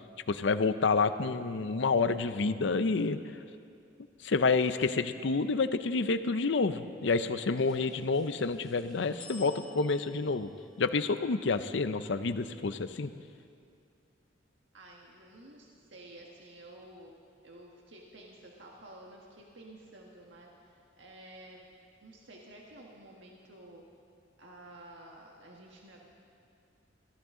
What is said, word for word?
Tipo, você vai voltar lá com uma hora de vida e você vai esquecer de tudo e vai ter que viver tudo de novo. E aí, se você morrer de novo e você não tiver vida essa, você volta pro começo de novo. Já pensou como que ia ser a nossa vida se fosse assim? Ai, eu não sei, assim, eu, eu fiquei pensando, tava falando, eu fiquei pensando, né? É, não sei, será que em algum momento a, a gente, né,